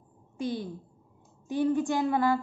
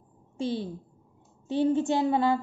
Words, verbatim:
तीन तीन की चेन बना